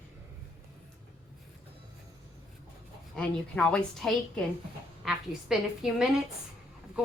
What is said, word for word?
And you can always take and after you spend a few minutes